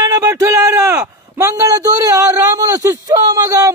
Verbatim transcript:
భట్టులారా మంగళతూరి ఆ రాముల శిష్యోమగా